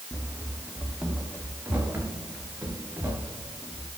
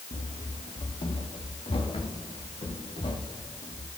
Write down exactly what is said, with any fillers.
(no speech)